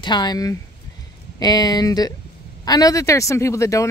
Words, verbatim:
time. And I know that there's some people that don't